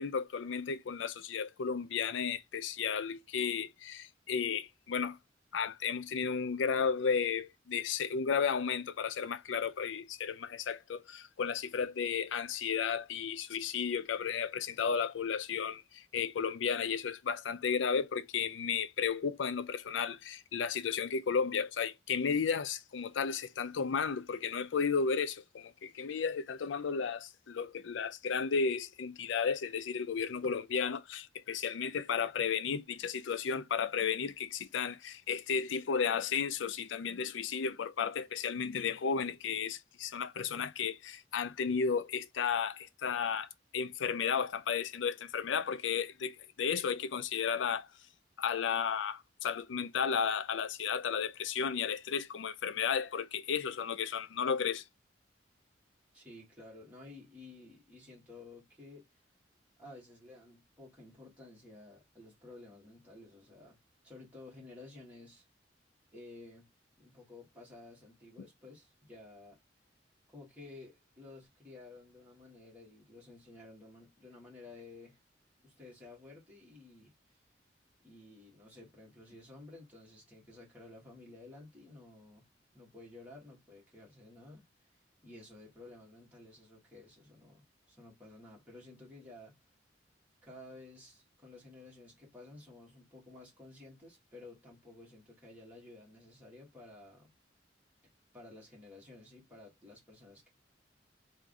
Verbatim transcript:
actualmente con la sociedad colombiana en especial que, eh, bueno, ha- hemos tenido un grave, dese- un grave aumento, para ser más claro y ser más exacto, con las cifras de ansiedad y suicidio que ha, pre- ha presentado la población eh, colombiana, y eso es bastante grave porque me preocupa en lo personal la situación que Colombia, o sea, qué medidas como tal se están tomando, porque no he podido ver eso, como que qué medidas están tomando las, lo que- las grandes entidades, es decir, el gobierno colombiano, especialmente para prevenir dicha situación, para prevenir que existan este tipo de ascensos y también de suicidios por parte especialmente de jóvenes, que, es, que son las personas que han tenido esta, esta enfermedad o están padeciendo de esta enfermedad, porque de, de eso hay que considerar a, a la salud mental, a, a la ansiedad, a la depresión y al estrés como enfermedades, porque esos son lo que son, ¿no lo crees? Sí, claro, ¿no? Y, y, y siento que a veces le dan poca importancia a los problemas mentales, o sea, sobre todo generaciones eh, un poco pasadas, antiguas, pues ya como que los criaron de una manera y los enseñaron de, man- de una manera de usted sea fuerte y, y no sé, por ejemplo, si es hombre, entonces tiene que sacar a la familia adelante y no, no puede llorar, no puede quejarse de nada. Y eso de problemas mentales, ¿eso qué es? Eso no, eso no pasa nada. Pero siento que ya cada vez con las generaciones que pasan somos un poco más conscientes, pero tampoco siento que haya la ayuda necesaria para, para las generaciones, ¿sí? Para las personas